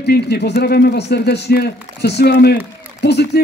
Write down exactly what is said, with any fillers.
Pięknie, pozdrawiamy was serdecznie, przesyłamy pozytywnie.